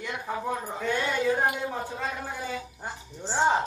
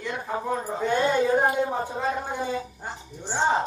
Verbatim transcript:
ಏನು ಕಾಂಪೌಂಡ್ರು ಏ ಇವರಲ್ಲಿ ಮಚ್ಚರ ಕಣ್ಣಗನೆ ಇವರಾ